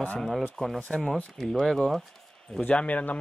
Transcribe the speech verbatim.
si no los conocemos, y luego, pues ya mira, nada más